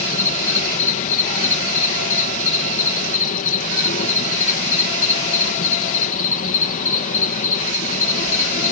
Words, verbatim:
(no speech)